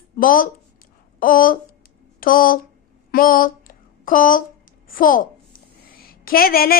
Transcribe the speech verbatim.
bol, ol, tol, mol, kol, fol. K ve L